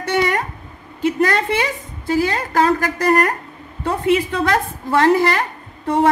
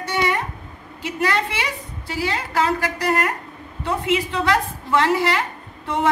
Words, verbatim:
करते हैं कितना है फीस, चलिए काउंट करते हैं। तो फीस तो बस वन है, तो